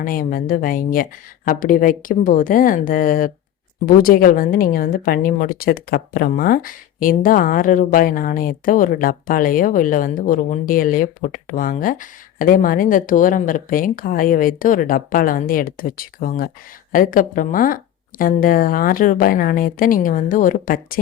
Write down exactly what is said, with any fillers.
நாணயம் வந்து வைங்க. அப்படி வைக்கும்போது அந்த பூஜைகள் வந்து நீங்கள் வந்து பண்ணி முடித்ததுக்கப்புறமா இந்த ஆறு ரூபாய் நாணயத்தை ஒரு டப்பாலையோ இல்லை வந்து ஒரு உண்டியல்லையோ போட்டுட்டு வாங்க. அதே மாதிரி இந்த துவரம்பருப்பையும் காய வைத்து ஒரு டப்பாவில் வந்து எடுத்து வச்சுக்கோங்க. அதுக்கப்புறமா அந்த ஆறு ரூபாய் நாணயத்தை நீங்கள் வந்து ஒரு பச்சை